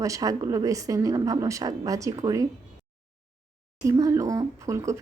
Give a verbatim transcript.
শাকগুলো বেছে নিলাম, ভাবলাম শাক ভাজি করি। সিম আলু ফুলকপি